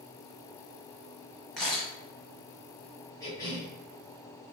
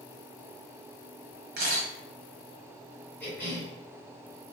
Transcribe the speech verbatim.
(no speech)